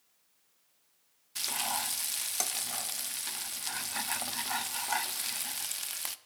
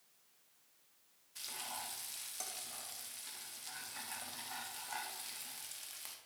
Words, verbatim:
(no speech)